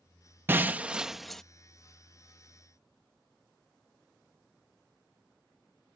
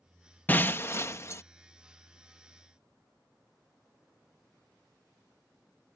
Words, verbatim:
(no speech)